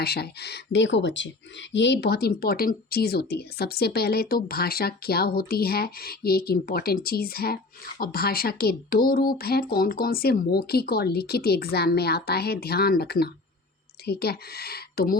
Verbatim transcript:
भाषा है। देखो बच्चे, ये बहुत इम्पॉर्टेंट चीज़ होती है। सबसे पहले तो भाषा क्या होती है, ये एक इम्पॉर्टेंट चीज़ है। और भाषा के दो रूप हैं, कौन कौन से, मौखिक और लिखित एग्जाम में आता है, ध्यान रखना, ठीक है। तो